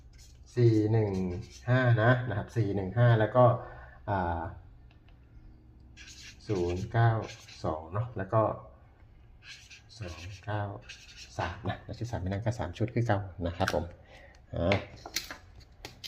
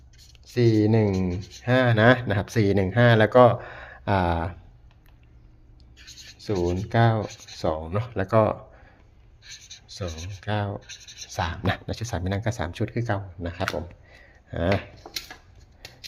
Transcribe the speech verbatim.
สี่หนึ่งห้านะนะครับสี่หนึ่งห้าแล้วก็อ่าศูนย์เก้าสองเนาะแล้วก็สองเก้าสามนะชุดสามไม่นั่งก็สามชุดคือเก่านะครับผมอ่า